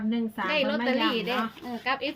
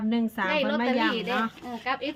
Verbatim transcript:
หนึ่งสามได้ลอตเตอรี่เด้เออกับ